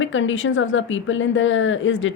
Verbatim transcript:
conditions of the people in the is